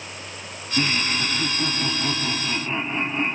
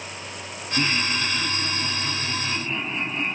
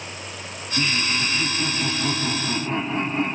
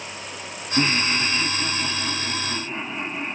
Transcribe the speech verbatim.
(no speech)